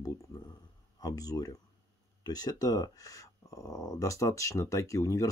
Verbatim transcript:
будет на обзоре. То есть это достаточно такие универсальные